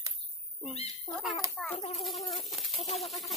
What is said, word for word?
Hmm.